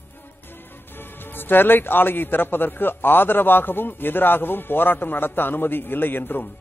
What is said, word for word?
Sterlite ஆலையை திறப்பதற்கு ஆதரவாகவும் எதிராகவும் போராட்டம் நடத்த அனுமதி இல்லை என்றும்